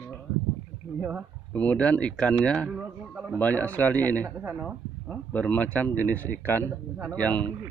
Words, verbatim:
Kemudian ikannya banyak sekali ini, bermacam jenis ikan yang